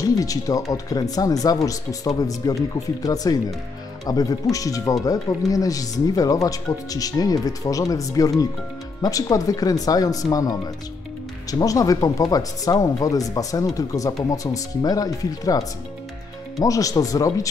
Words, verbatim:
Umożliwi Ci to odkręcany zawór spustowy w zbiorniku filtracyjnym. Aby wypuścić wodę, powinieneś zniwelować podciśnienie wytworzone w zbiorniku, na przykład wykręcając manometr. Czy można wypompować całą wodę z basenu tylko za pomocą skimmera i filtracji? Możesz to zrobić